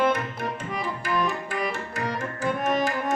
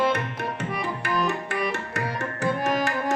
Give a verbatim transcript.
(no speech)